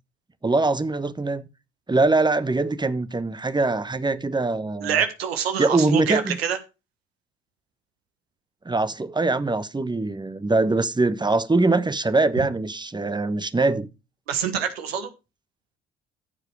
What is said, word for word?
والله العظيم من اداره النادي. لا لا لا بجد كان كان حاجه حاجه كده. لعبت قصاد العصلوجي قبل كده؟ العصلوجي اه يا عم العصلوجي ده ده بس العصلوجي مركز شباب يعني مش مش نادي. بس انت لعبت قصاده؟